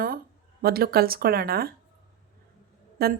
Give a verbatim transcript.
ಮೊದಲು ಕಲಿಸ್ಕೊಳ್ಳೋಣ. ನಂತರ